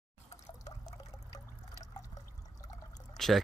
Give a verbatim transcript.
Check